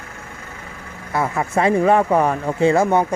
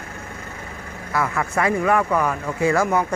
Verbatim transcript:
อ้าวหักซ้ายหนึ่งรอบก่อนโอเคแล้วมอง